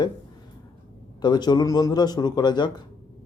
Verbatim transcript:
তবে চলুন বন্ধুরা শুরু করা যাক।